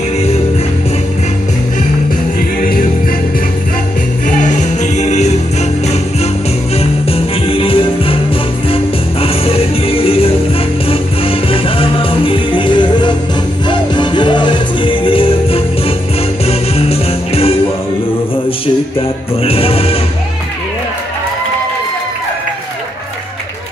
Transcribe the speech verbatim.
Shake that butt.